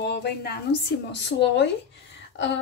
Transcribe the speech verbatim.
Ovaj nanosimo sloj